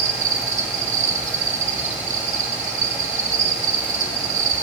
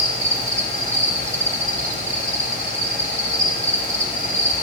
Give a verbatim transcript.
(no speech)